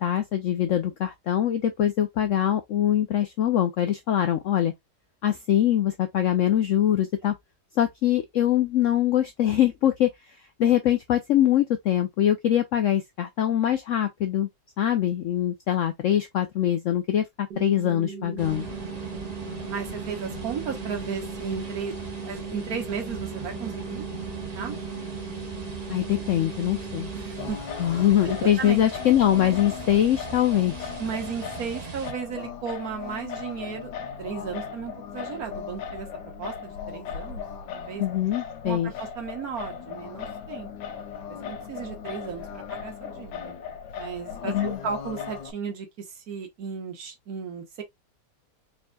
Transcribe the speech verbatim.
quitar essa dívida do cartão e depois eu pagar o empréstimo ao banco. Aí eles falaram: "Olha, assim você vai pagar menos juros e tal". Só que eu não gostei, porque de repente pode ser muito tempo e eu queria pagar esse cartão mais rápido, sabe, em, sei lá, três, quatro meses, eu não queria ficar três anos pagando. Mas você fez as contas pra ver se em três eh, em três meses você vai conseguir, tá? Aí depende, não sei. Em três meses Exatamente. acho que não, mas em seis talvez. Mas em seis talvez ele coma mais dinheiro. Três anos também é um pouco exagerado. O banco fez essa proposta de três anos? Talvez Uhum, uma fez. proposta menor, de menos tempo. Talvez você não precise de três anos pra pagar essa dívida. Mas fazendo o cálculo certinho de que se em x em se